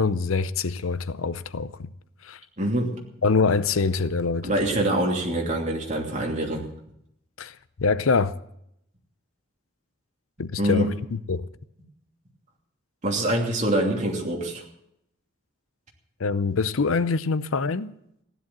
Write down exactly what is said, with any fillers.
sechzig Leute auftauchen. Mhm. War nur ein Zehntel der Leute. Weil ich wäre da auch nicht hingegangen, wenn ich da im Verein wäre. Ja, klar. Du bist mhm. ja auch Jude. Was ist eigentlich so dein Lieblingsobst? Ähm, bist du eigentlich in einem Verein?